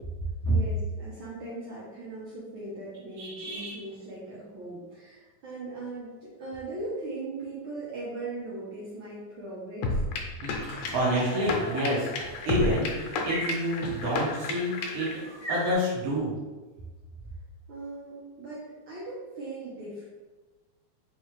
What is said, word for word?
Yes, uh, sometimes I can also feel that way. Gym feels like a home. And uh, d- uh, do you think people ever notice my progress? Honestly, yes. Even if you don't see it, others do. Um, but I don't feel different.